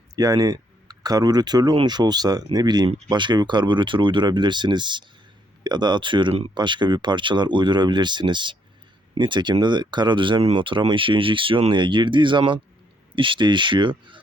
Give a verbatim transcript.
Yani karbüratörlü olmuş olsa ne bileyim başka bir karbüratör uydurabilirsiniz. Ya da atıyorum başka bir parçalar uydurabilirsiniz. Nitekim de kara düzen bir motor ama işe enjeksiyonluya girdiği zaman iş değişiyor.